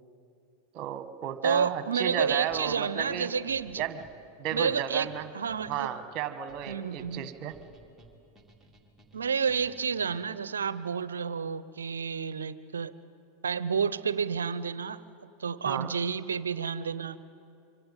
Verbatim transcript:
तो कोटा तो अच्छी मेरे को जगह है एक चीज वो, मतलब जानना है, कि जैसे कि यार देखो मेरे को जगह ना। एक, हाँ हाँ जी, हाँ क्या बोलो, एक हम्म एक चीज पे। मेरे को एक चीज जानना है, जैसे आप बोल रहे हो कि लाइक बोर्ड्स पे भी ध्यान देना, तो और हाँ जेई पे भी ध्यान देना,